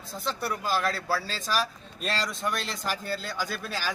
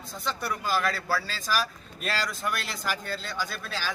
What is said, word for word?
सशक्त रूपमा अगाडि बढ्नेछ। यहाँहरू सबैले साथीहरूले अझै पनि